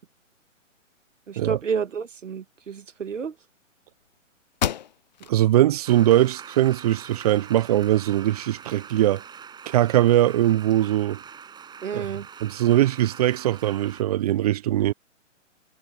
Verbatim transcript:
Ich Ja. glaube eher das. Und wie sieht's bei dir aus? Also wenn es so ein deutsches Gefängnis würde ich es wahrscheinlich machen, aber wenn es so ein richtig dreckiger Kerker wäre, irgendwo so, äh, Mhm. und es ist so ein richtiges Drecksloch, dann würde ich einfach die Hinrichtung nehmen.